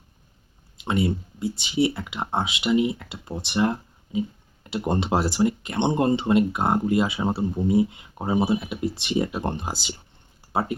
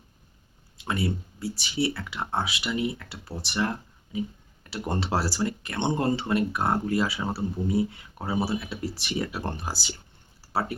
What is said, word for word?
মানে বিচ্ছিরি একটা আঁশটানি, একটা পচা মানে একটা গন্ধ পাওয়া যাচ্ছে। মানে কেমন গন্ধ, মানে গা গুলিয়ে আসার মতন, বমি করার মতন একটা বিচ্ছিরি একটা গন্ধ আসছিল। পার্টি